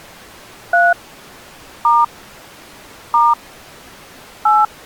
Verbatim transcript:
(no speech)